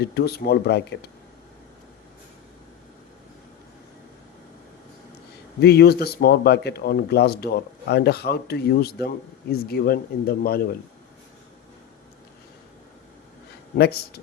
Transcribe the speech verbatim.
to small bracket. We use the small bracket on glass door, and how to use them is given in the manual. Next,